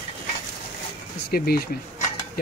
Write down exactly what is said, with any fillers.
इसके बीच में